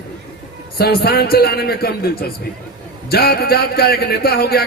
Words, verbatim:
संस्थान चलाने में कम दिलचस्पी, जात जात का एक नेता हो गया।